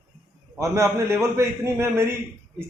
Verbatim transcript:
और मैं अपने लेवल पे इतनी मैं मेरी